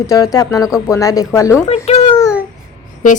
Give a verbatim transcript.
ভিতৰতে আপোনালোকক বনাই দেখুৱালো।